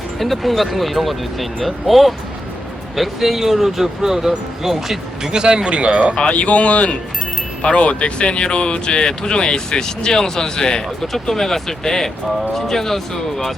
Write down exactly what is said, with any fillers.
핸드폰 같은 거 이런 거 넣을 수 있는. 어? 넥센히어로즈 프로야보다 이거 혹시 누구 사인볼인가요? 아, 이 공은 바로 넥센히어로즈의 토종 에이스 신재영 선수의 아, 이거 촉돔에 갔을 때 아... 신재영 선수가